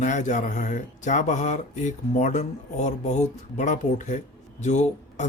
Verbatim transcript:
बनाया जा रहा है। चाबहार एक मॉडर्न और बहुत बड़ा पोर्ट है जो